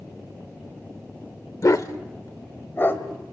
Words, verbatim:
(no speech)